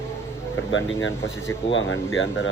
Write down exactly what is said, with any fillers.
perbandingan posisi keuangan di antara